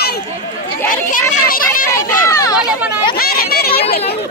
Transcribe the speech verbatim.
यार